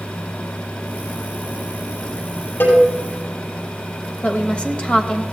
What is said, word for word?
But we mustn't talk and